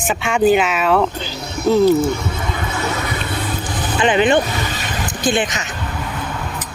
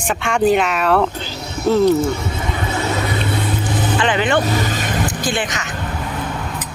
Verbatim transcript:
สภาพนี้แล้วอืมอร่อยไหมลูกกินเลยค่ะ